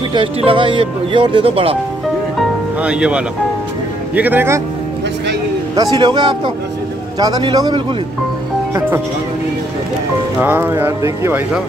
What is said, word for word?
Tasty लगा ये ये और दे दो बड़ा। हाँ ये वाला, ये कितने का? दस ही लोगे आप तो, ज़्यादा नहीं लोगे बिल्कुल ही। हाँ यार देखिए भाई साहब,